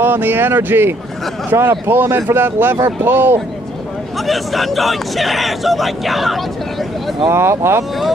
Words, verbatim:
on the energy, trying to pull him in for that lever pull. I'm gonna start throwing chairs. Oh my God! Up, up.